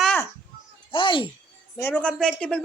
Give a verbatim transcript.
Ah! Ay! Meron kang twenty mil